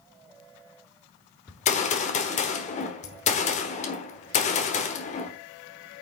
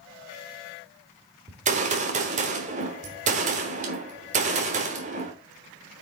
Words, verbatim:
(no speech)